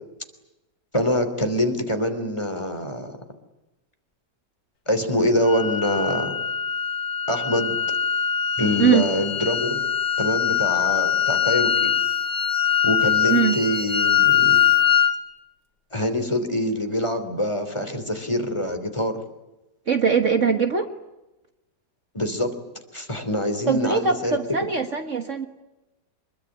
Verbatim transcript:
فانا كلمت كمان آه، اسمه ايه دون آه، احمد ال- امم. الدرام، تمام، بتاع بتاع كايروكي. وكلمت امم. هاني صدقي اللي بيلعب آه، في اخر زفير آه، جيتار. ايه ده ايه ده ايه ده هتجيبهم؟ بالظبط، فاحنا طب عايزين ليه؟ نعلي طب سعر طب التيكت. ثانية ثانية ثانية.